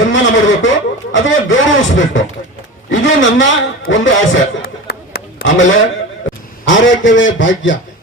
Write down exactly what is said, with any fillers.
ಸನ್ಮಾನ ಮಾಡಬೇಕು ಅಥವಾ ಗೌರವಿಸಬೇಕು. ಇದು ನನ್ನ ಒಂದು ಆಸೆ. ಆಮೇಲೆ ಆರೋಗ್ಯವೇ ಭಾಗ್ಯ.